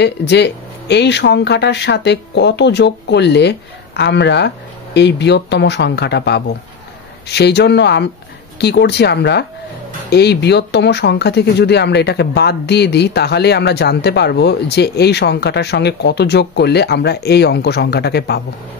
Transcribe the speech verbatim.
যে এই সংখ্যাটার সাথে কত যোগ করলে আমরা এই বৃহত্তম সংখ্যাটা পাবো। সেই জন্য কি করছি, আমরা এই বৃহত্তম সংখ্যা থেকে যদি আমরা এটাকে বাদ দিয়ে দিই তাহলে আমরা জানতে পারবো যে এই সংখ্যাটার সঙ্গে কত যোগ করলে আমরা এই অঙ্ক সংখ্যাটাকে পাবো।